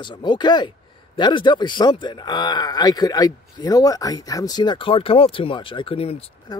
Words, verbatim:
Okay, that is definitely something. Uh, I could, I, you know what? I haven't seen that card come up too much. I couldn't even.